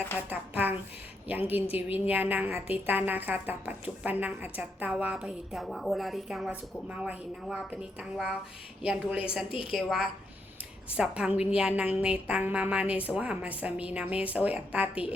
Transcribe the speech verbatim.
Tatapang yang ginji winyanang atitana kata pacupanang acatawa bahitawa olarikan wa sukumawa hinawa penitangwa yang tulisan tikewa sapang winyanang netang mamane soa masami name soe atati